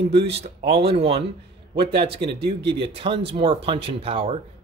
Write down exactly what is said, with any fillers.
boost all in one. What that's going to do, give you tons more punch and power.